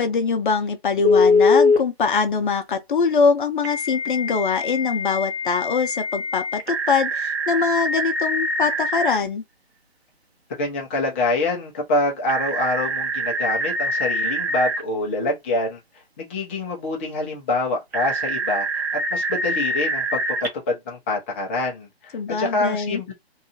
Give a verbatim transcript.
Puwede niyo bang ipaliwanag kung paano makakatulong ang mga simpleng gawain ng bawat tao sa pagpapatupad ng mga ganitong patakaran? Sa ganyang kalagayan, kapag araw-araw mong ginagamit ang sariling bag o lalagyan, nagiging mabuting halimbawa ka sa iba at mas madali rin ang pagpapatupad ng patakaran. At saka ang Sabagay. simple